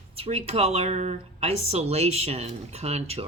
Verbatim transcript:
three color isolation contour.